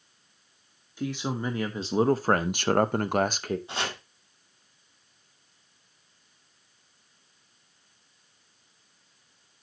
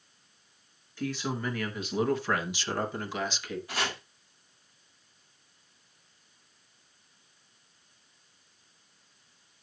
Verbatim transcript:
He so many of his little friends showed up in a glass case.